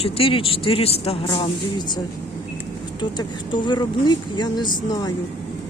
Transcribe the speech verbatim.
чотири тисячі чотириста грам. Дивіться, хто так, хто виробник, я не знаю.